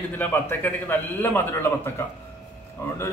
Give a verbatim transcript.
ഇതിലെ ബത്തക്ക എനിക്ക് നല്ല മധുരമുള്ള ബത്തക്ക അതുകൊണ്ട്